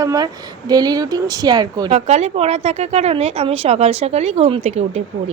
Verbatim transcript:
আমার daily routine share করি। সকালে পড়া থাকার কারণে আমি সকাল সকালই ঘুম থেকে উঠে পড়ি।